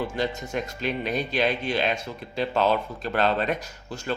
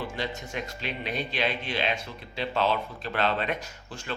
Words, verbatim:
उतने अच्छे से एक्सप्लेन नहीं किया है कि एसओ कितने पावरफुल के बराबर है। कुछ लोग